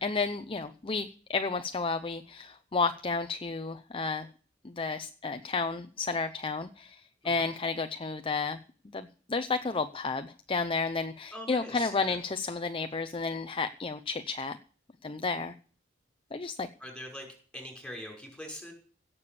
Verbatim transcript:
and then, you know, we every once in a while we walk down to uh, the s- uh, town center of town and kind of go to the the there's like a little pub down there, and then Oh, you know kind of nice. run Yeah. into some of the neighbors, and then ha- you know chit chat with them there. I just like Are there, like, any karaoke places?